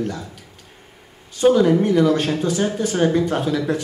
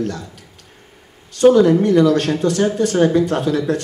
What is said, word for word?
dell'arte. Solo nel millenovecentosette sarebbe entrato nel personaggio